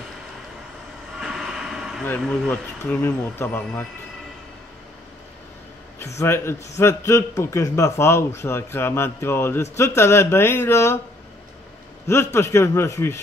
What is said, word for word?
Moi, je vais supprimer mon tabarnak. Tu fais, tu fais tout pour que je me fâche, sacrément de calice. Tout allait bien, là. Juste parce que je me suis